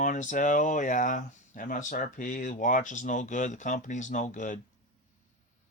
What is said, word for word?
on and say, oh yeah, M S R P, the watch is no good, the company's no good.